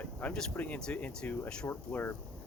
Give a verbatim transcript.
I'm just putting into into a short blurb